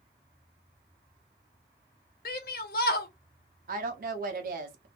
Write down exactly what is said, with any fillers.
Leave me alone! I don't know what it is.